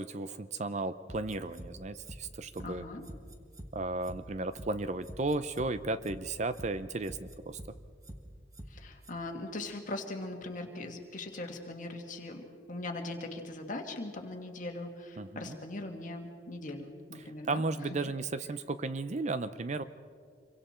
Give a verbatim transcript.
его функционал планирования, знаете, чисто чтобы, Ага. а, например, отпланировать то, сё и пятое, и десятое. Интересно просто. А, ну, то есть вы просто ему, например, пи пишете, распланируете: "У меня на день такие-то задачи, ну, там на неделю, Мгм. распланируй мне неделю", например, Там да? может быть даже не совсем сколько неделю, а, например